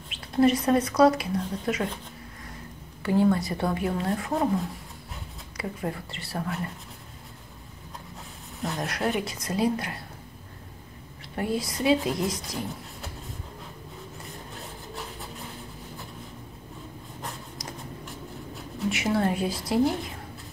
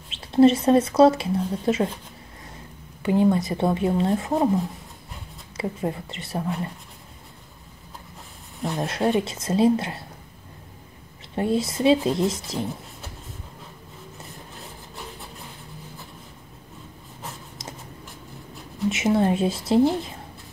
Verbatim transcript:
Чтобы нарисовать складки, надо тоже понимать эту объемную форму, как вы вот рисовали. Надо шарики, цилиндры, что есть свет и есть тень. Начинаю я с теней.